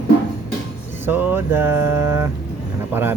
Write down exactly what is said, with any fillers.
soda. Na parami